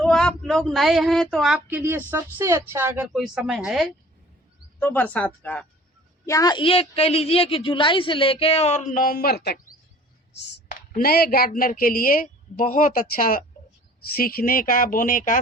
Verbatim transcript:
तो आप लोग नए हैं तो आपके लिए सबसे अच्छा अगर कोई समय है तो बरसात का। यहाँ ये कह लीजिए कि जुलाई से लेके और नवंबर तक नए गार्डनर के लिए बहुत अच्छा सीखने का, बोने का